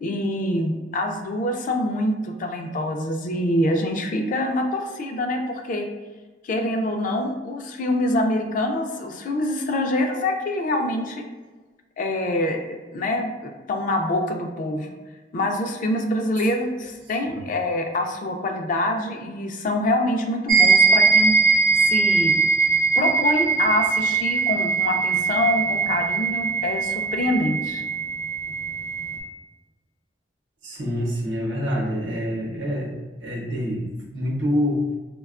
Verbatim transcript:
E as duas são muito talentosas e a gente fica na torcida, né? Porque, querendo ou não, os filmes americanos, os filmes estrangeiros é que realmente é, né, estão na boca do povo. Mas os filmes brasileiros têm é, a sua qualidade e são realmente muito bons para quem se propõe a assistir com, com atenção, com carinho, é surpreendente. Sim, sim, é verdade. É, é, é de muito.